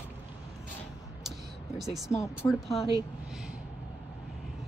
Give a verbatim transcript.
There's a small porta potty.